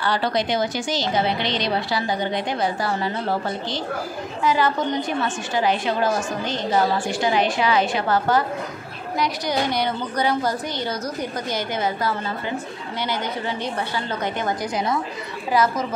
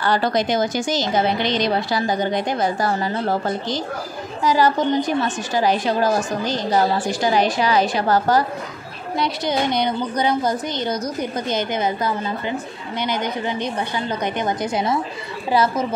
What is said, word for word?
ఆటోకి అయితే వచ్చేసి ఇంకా వెంకటగిరి బస్ స్టాండ్ దగ్గరికి అయితే వెళ్తా ఉన్నాను లోపలికి. రాపూర్ నుంచి మా సిస్టర్ ఐషా కూడా వస్తుంది. ఇంకా మా సిస్టర్ ఐషా ఐషా పాప నెక్స్ట్ నేను ముగ్గురం కలిసి ఈరోజు తిరుపతి అయితే వెళ్తా ఉన్నాం ఫ్రెండ్స్. నేనైతే చూడండి బస్ స్టాండ్లోకి అయితే వచ్చేసాను. రాపూర్